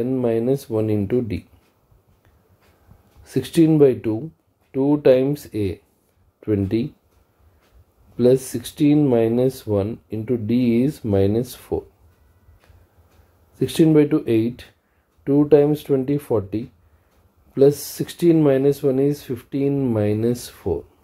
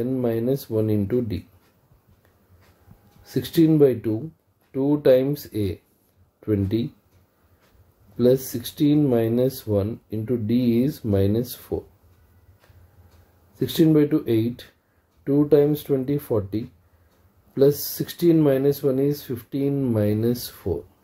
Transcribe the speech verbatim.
n minus one into d. sixteen by two, two times a, twenty, plus sixteen minus one into d is minus four. sixteen by two, eight, two times twenty, forty, plus sixteen minus one is fifteen minus four.